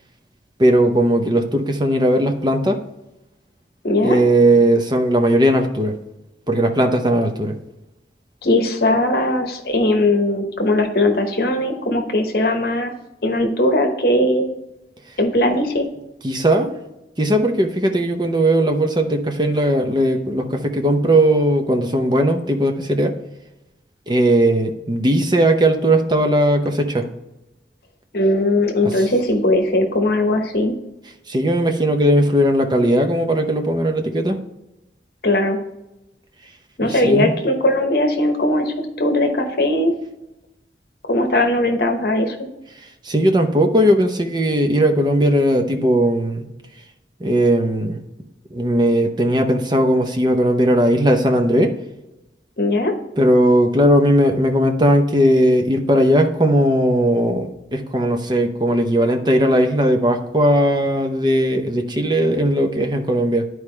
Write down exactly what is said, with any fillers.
pero como que los tours que son ir a ver las plantas, ¿Ya? eh, son la mayoría en altura, porque las plantas están a la altura. Quizás em, como las plantaciones, como que se da más en altura que en planicie. Quizá, quizá porque fíjate que yo cuando veo las bolsas del café, en la- le- los cafés que compro cuando son buenos, tipo de especialidad, eh, dice a qué altura estaba la cosecha. Mm, entonces As- sí puede ser como algo así, Sí, yo me imagino que debe influir en la calidad como para que lo pongan en la etiqueta. claro. No Y sabía que sí, en Colombia hacían como esos tours de café, como estaban orientados a eso. sí, yo tampoco, yo pensé que ir a Colombia era tipo, em, me tenía pensado como si iba a Colombia era a la isla de San Andrés, ¿Ya? pero claro, a mí me, me comentaban que ir para allá es como, es como, no sé, como el equivalente a ir a la isla de Pascua de, de Chile en lo que es en Colombia.